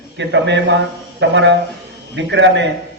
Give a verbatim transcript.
કે તમે એમાં તમારા દીકરાને